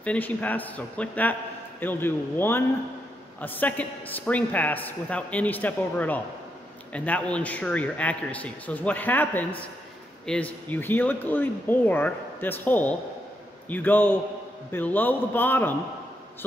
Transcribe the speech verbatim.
finishing pass, so click that. It'll do one, a second spring pass without any step over at all. And that will ensure your accuracy. So what happens is you helically bore this hole, you go below the bottom,